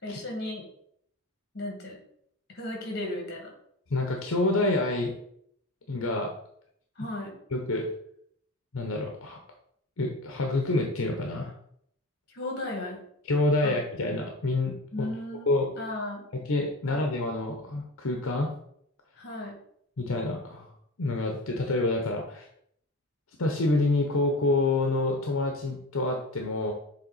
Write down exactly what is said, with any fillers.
一緒に、なんて、ふざけれるみたいな。なんか兄弟愛がはい。よく、なんだろう、はう育むっていうのかな。兄弟愛？兄弟あ、愛みたいな、みんうーん、男ああ、だけならではの空間はい。みたいなのがあって、例えばだから、久しぶりに高校の友達と会っても